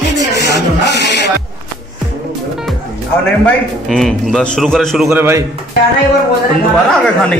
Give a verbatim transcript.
और नहीं भाई हम्म बस शुरू करे शुरू करे भाई। तुम दोबारा आ गए खाने